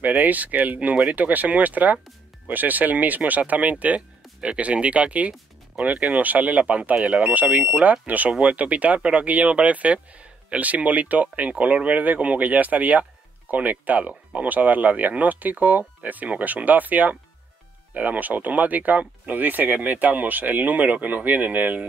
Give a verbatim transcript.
veréis que el numerito que se muestra pues es el mismo exactamente, el que se indica aquí, con el que nos sale la pantalla. Le damos a vincular, nos ha vuelto a pitar, pero aquí ya me aparece el simbolito en color verde como que ya estaría conectado. Vamos a darle a diagnóstico, decimos que es un Dacia, le damos a automática, nos dice que metamos el número que nos viene en el